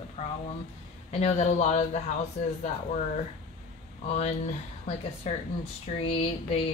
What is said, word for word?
the problem. I know that a lot of the houses that were on like a certain street, they